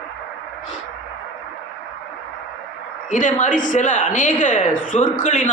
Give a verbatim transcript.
இதே மாதிரி சில அநேக சொற்களினால்